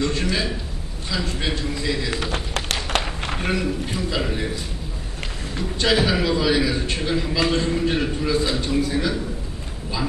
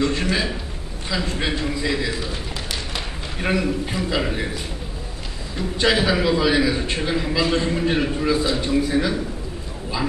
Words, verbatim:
요즘에 북한 주변 정세에 대해서 이런 평가를 내렸습니다. 육자회담과 관련해서 최근 한반도 핵 문제를 둘러싼 정세는